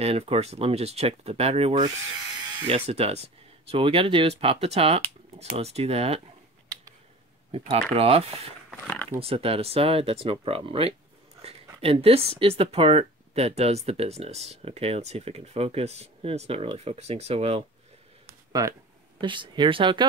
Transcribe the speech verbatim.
And of course, let me just check that the battery works. Yes, it does. So what we got to do is pop the top. So let's do that. We pop it off. We'll set that aside. That's no problem, right? And this is the part that does the business. Okay, let's see if it can focus. Eh, it's not really focusing so well. But here's how it goes.